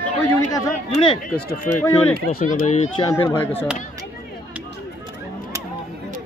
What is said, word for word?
Christopher खेल प्रदर्शन गर्दै च्याम्पियन भएको छ।